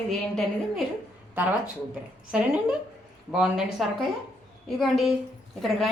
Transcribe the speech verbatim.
ఇది ఏంటనేది మీరు తర్వాత చూద్దరు. సరేనండి. బాగుందండి సొరకాయ. ఇదిగోండి ఇక్కడ